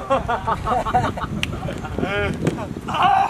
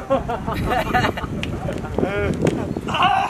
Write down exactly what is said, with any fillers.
아!